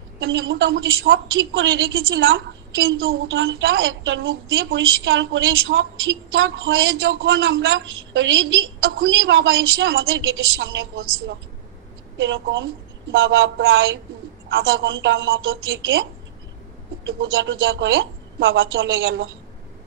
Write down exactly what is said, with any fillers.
তেমনি মোটামুটি সব ঠিক করে রেখেছিলাম, কিন্তু উঠানটা একটা লোক দিয়ে পরিষ্কার করে সব ঠিকঠাক হয়ে যখন আমরা রেডি, তখনই বাবা এসে আমাদের গেটের সামনে পৌঁছলো। এরকম বাবা প্রায় আধা ঘন্টার মতো থেকে একটু পূজা টুজা করে বাবা চলে গেল।